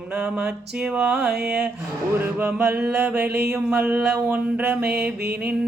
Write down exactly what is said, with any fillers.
நமச்சிவாய. உருவமல்ல வெளியும் அல்ல ஒன்றமே வினின்